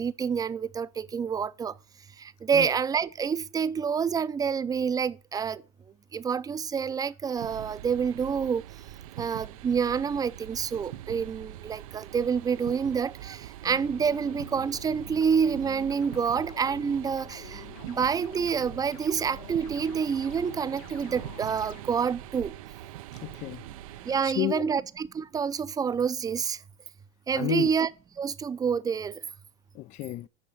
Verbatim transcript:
eating and without taking water. They are like, if they close and they'll be like, uh, what you say, like uh, they will do uh, jnanam, I think so, in like uh, they will be doing that, and they will be constantly reminding god. And uh, by the uh, by this activity they even connect with the uh, god too. Okay. Yeah, even So, Rajnikant also follows this. I Every mean, year he used to go there. okay.